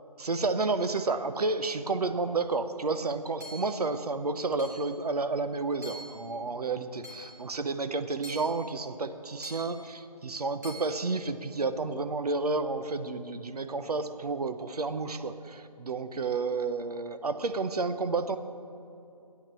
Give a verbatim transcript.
C'est ça, non, non, mais c'est ça. Après, je suis complètement d'accord. Tu vois, c'est un, pour moi, c'est un, c'est un boxeur à la, Floyd, à la, à la Mayweather, en, en réalité. Donc, c'est des mecs intelligents, qui sont tacticiens, qui sont un peu passifs, et puis qui attendent vraiment l'erreur, en fait, du, du, du mec en face pour, pour faire mouche, quoi. Donc, euh, après, quand il y a un combattant